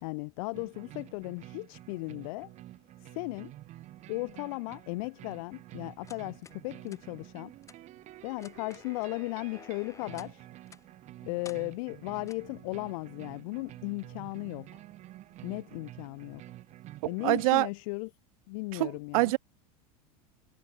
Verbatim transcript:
Yani daha doğrusu bu sektörlerin hiçbirinde senin ortalama emek veren, yani affedersin köpek gibi çalışan ve hani karşında alabilen bir köylü kadar e, bir variyetin olamaz yani. Bunun imkanı yok. Net imkanı yok. Yani ne için yaşıyoruz bilmiyorum yani.